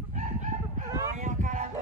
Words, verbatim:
Ai, a cara